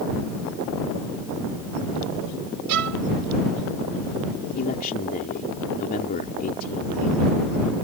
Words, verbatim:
Election Day, November eighteenth.